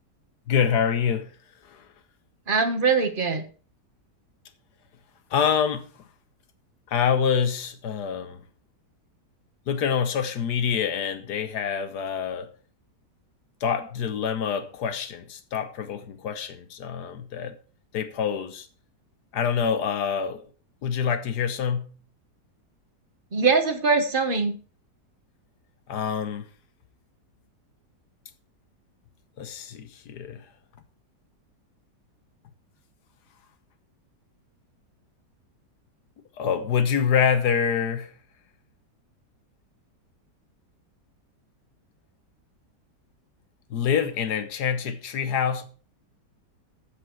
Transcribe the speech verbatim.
Good. How are you? I'm really good. Um, I was um, looking on social media, and they have uh, thought dilemma questions, thought provoking questions um, that they pose. I don't know. Uh, would you like to hear some? Yes, of course, tell me. Um, let's see here. Uh, would you rather? Live in an enchanted treehouse